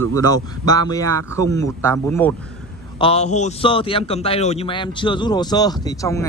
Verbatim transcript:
từ đầu ba mươi A không một tám bốn một. Ờ, hồ sơ thì em cầm tay rồi nhưng mà em chưa rút hồ sơ. Thì trong ngày